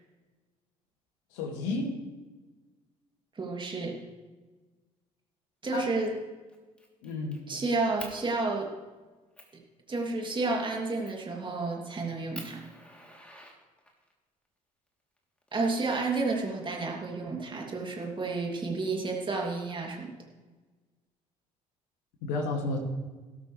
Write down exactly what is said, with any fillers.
手机？不是，就是嗯，需要需要，就是需要安静的时候才能用它。呃，需要安静的时候大家会用它，就是会屏蔽一些噪音呀、什么的。你不要告诉我